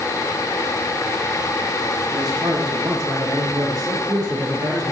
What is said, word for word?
As far as the once, I have any more acceptance of the